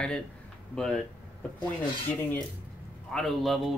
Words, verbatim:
it, but the point of getting it auto leveled